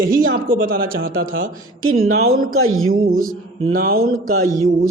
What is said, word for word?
यही आपको बताना चाहता था कि नाउन का यूज नाउन का यूज